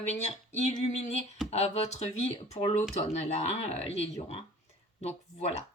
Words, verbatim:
venir illuminer euh, votre vie pour l'automne, là, hein, les lions. Hein. Donc, voilà.